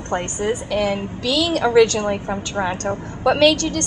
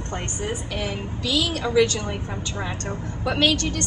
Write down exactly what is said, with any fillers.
places, and being originally from Toronto, what made you decide